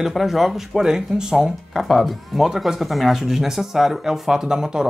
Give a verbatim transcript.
para jogos, porém com som capado. Uma outra coisa que eu também acho desnecessário é o fato da Motorola